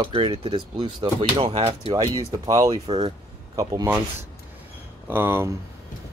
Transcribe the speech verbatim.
upgrade it to this blue stuff, but you don't have to. I used the poly for a couple months. Um,